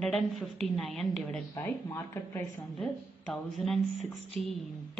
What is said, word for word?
one hundred fifty-nine divided by market price வந்து one thousand sixty into